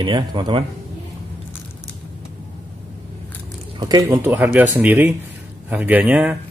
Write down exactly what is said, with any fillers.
Ini ya teman-teman. Oke, untuk harga sendiri, harganya